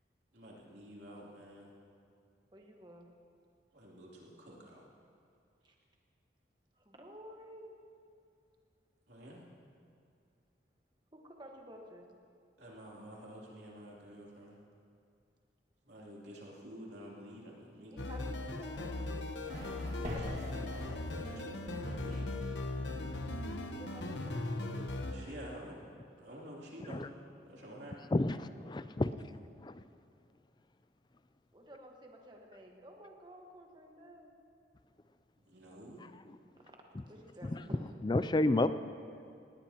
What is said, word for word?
I'm about to leave out, man. Where you going? I'm gonna go to a cookout. Boy. Oh yeah? Who cookout you going to? At my, my house, me and my girlfriend. I'm about to go get some food and I'm leaving. How do you do Yeah, I don't know what she does. That's all right. What your mom say about your baby? Oh my God, right now. No. What she say? No shame, Mo.